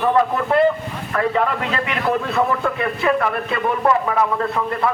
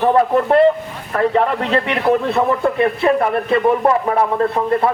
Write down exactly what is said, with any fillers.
সভা করব। তাই যারা বিজেপির কর্মী সমর্থক এসছেন তাদেরকে বলবো আপনারা আমাদের সঙ্গে থাকুন।